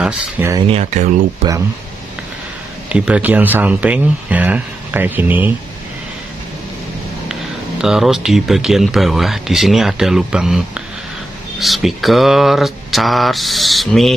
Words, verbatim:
ya, ini ada lubang di bagian samping ya, kayak gini. Terus di bagian bawah di sini ada lubang speaker, charge, mic.